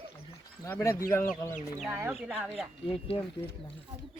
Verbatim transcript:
ના બેટા દિવાલનો કલર લઈને આવ્યો પેલા આવેલા એ કેમ કેક નહીં